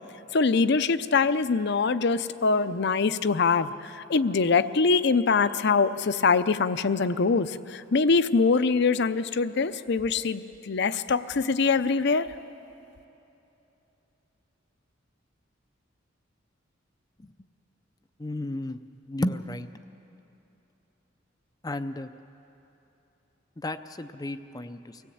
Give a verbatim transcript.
So, leadership style is not just uh, nice to have, it directly impacts how society functions and grows. Maybe if more leaders understood this, we would see less toxicity everywhere. Mm, you're right. And uh, that's a great point to see.